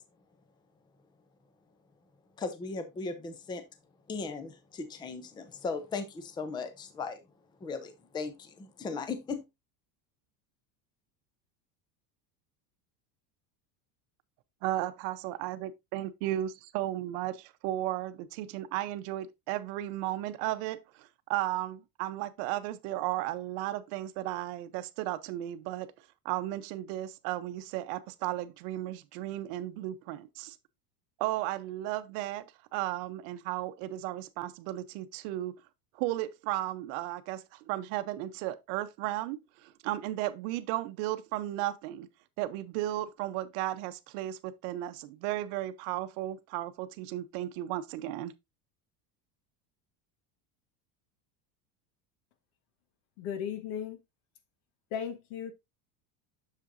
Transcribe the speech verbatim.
because we have we have been sent in to change them. So thank you so much. Like, really, thank you tonight. Uh, Apostle Isaac, thank you so much for the teaching. I enjoyed every moment of it. Um, I'm like the others. There are a lot of things that I that stood out to me, but I'll mention this uh, when you said apostolic dreamers dream in blueprints. Oh, I love that, um, and how it is our responsibility to pull it from, uh, I guess, from heaven into earth realm, um, and that we don't build from nothing, that we build from what God has placed within us. Very, very powerful, powerful teaching. Thank you once again. Good evening. Thank you